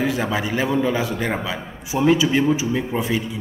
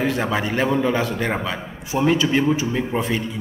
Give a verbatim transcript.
is about eleven dollars or thereabout for me to be able to make profit in